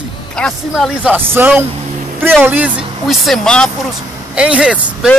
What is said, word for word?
a sinalização, priorize os semáforos em respeito